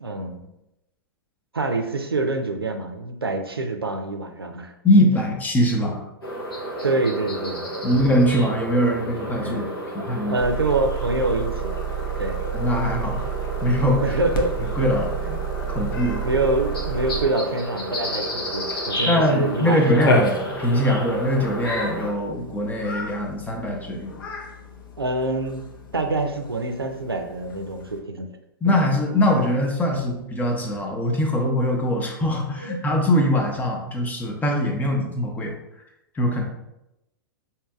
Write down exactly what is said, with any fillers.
嗯，帕里斯希尔顿酒店嘛，一百七十镑一晚上。一百七十镑。对对对。你一个人去吗？有没有人跟你一块住？呃，跟我朋友一起。对。那还好，没有贵到恐怖。没有没有贵到天上，大家还行。但那个酒店平心而论，那个酒店有国内两三百水平。嗯，大概是国内三四百的那种水平。那还是，那我觉得算是比较值了。我听很多朋友跟我说，他住一晚上就是，但是也没有你这么贵，就是可能